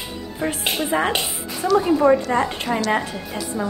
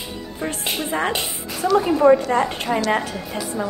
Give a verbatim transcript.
for squizzards. So I'm looking forward to that, to trying that, to test my